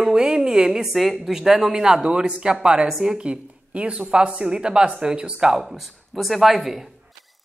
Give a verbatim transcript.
no M M C dos denominadores que aparecem aqui. Isso facilita bastante os cálculos. Você vai ver.